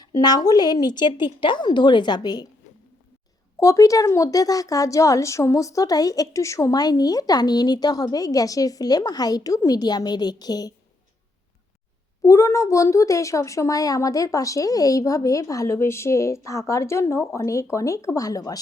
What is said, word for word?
না হলে নিচের দিকটা ধরে যাবে। কপিটার মধ্যে থাকা জল সমস্তটাই একটু সময় নিয়ে টানিয়ে নিতে হবে গ্যাসের ফ্লেম হাই টু মিডিয়ামে রেখে। পুরনো বন্ধুদের সবসময় আমাদের পাশে এইভাবে ভালোবেসে থাকার জন্য অনেক অনেক ভালোবাসা।